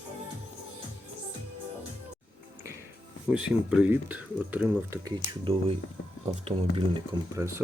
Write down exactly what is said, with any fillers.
Усім привіт! Отримав такий чудовий автомобільний компресор.